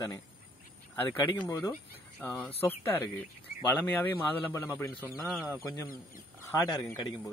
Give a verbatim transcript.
தானே, அது கடிக்கும் போது சாஃப்டா இருக்கு. வளமையாவே மாதுளம்பழம் அப்படின்னு சொன்னா கொஞ்சம் ஹார்டா இருக்கு கடிக்கும் போது.